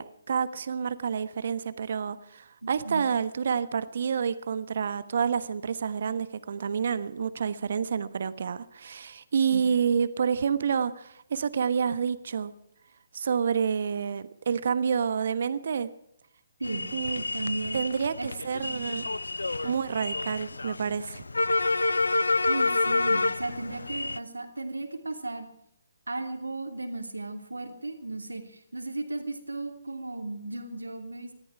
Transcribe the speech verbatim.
cada acción marca la diferencia, pero a esta altura del partido y contra todas las empresas grandes que contaminan, mucha diferencia no creo que haga. Y, por ejemplo, eso que habías dicho sobre el cambio de mente, mm, tendría que ser muy radical, me parece. Sí, o sea, tendría que pasar, tendría que pasar algo demasiado fuerte, no sé, no sé si te has visto como yo, yo me he vis-